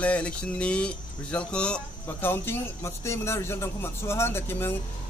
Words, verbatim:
election ni result ko ba counting matste mana result ang ko matsuhan da kimang